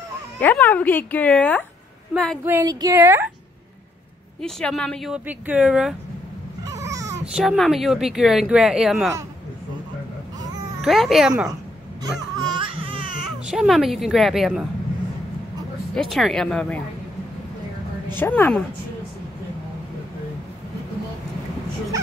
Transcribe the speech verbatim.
That's my big girl. My granny girl. You show mama you a big girl. Show mama you a big girl and grab Elmo. Grab Elmo. Show mama you can grab Elmo. Let's turn Elmo around. Show mama.